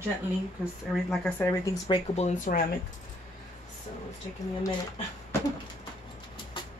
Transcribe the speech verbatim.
gently because, like I said, everything's breakable in ceramic. So it's taking me a minute.